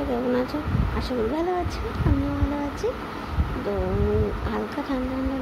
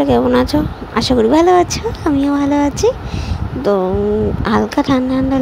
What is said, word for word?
কেমন আছো? আশা করি ভালো আছো, আমিও ভালো আছি। তো হালকা ঠান্ডা ঠান্ডা